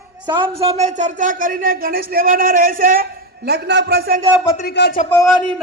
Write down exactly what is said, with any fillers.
સામસામે ચર્ચા કરીને ગણેશ લેવાના રહેશે. લગ્ન પ્રસંગે પત્રિકા છપાવવાની